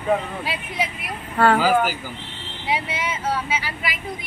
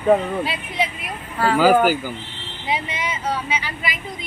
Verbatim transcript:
मैं अच्छी लग रही हूँ? हाँ। मस्त एकदम। मैं मैं मैं आई एम ट्राइंग टू